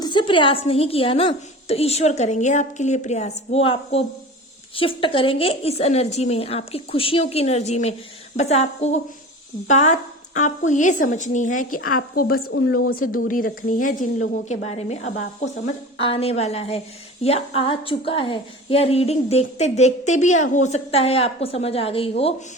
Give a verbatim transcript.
से प्रयास नहीं किया ना, तो ईश्वर करेंगे आपके लिए प्रयास। वो आपको शिफ्ट करेंगे इस एनर्जी में, आपकी खुशियों की एनर्जी में। बस आपको बात आपको ये समझनी है कि आपको बस उन लोगों से दूरी रखनी है जिन लोगों के बारे में अब आपको समझ आने वाला है या आ चुका है, या रीडिंग देखते देखते भी हो सकता है आपको समझ आ गई हो